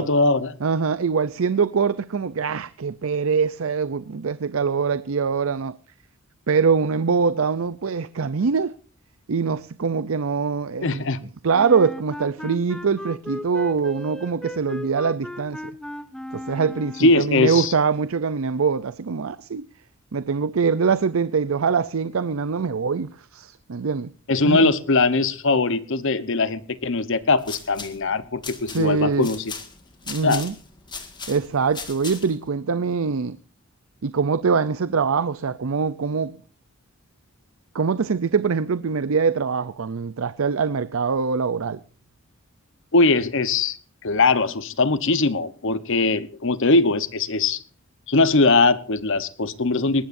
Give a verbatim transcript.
a toda hora. Ajá, igual siendo corto es como que, ah, qué pereza, eh, puta, este calor aquí ahora, ¿no? Pero uno en Bogotá, uno pues camina y no sé, como que no, eh, claro, es como está el frito, el fresquito, uno como que se le olvida las distancias. Entonces al Sí, principio a es, mí me es, gustaba mucho caminar en Bogotá, así como, ah, sí, me tengo que ir de la setenta y dos a la cien caminando, me voy, ¿me entiendes? es uno de los planes favoritos de, de la gente que no es de acá, pues caminar, porque pues igual va a Sí, conocer. Ah, ujú, exacto. Oye, pero y cuéntame, ¿y cómo te va en ese trabajo? O sea, ¿cómo, cómo, cómo te sentiste, por ejemplo, el primer día de trabajo, cuando entraste al, al mercado laboral? Uy, es, es claro, asusta muchísimo, porque, como te digo, es, es, es, es una ciudad, pues las costumbres son